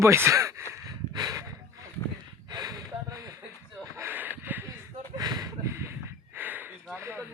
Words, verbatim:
boys.